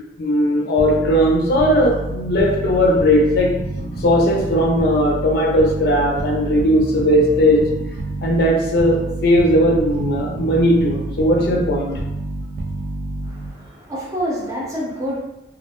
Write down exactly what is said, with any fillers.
mm, or crumbs or uh, leftover breaks like sauces from uh, tomato scraps and reduce wastage, and that's uh, saves our mm, uh, money too. So what's your point? Of course, that's a good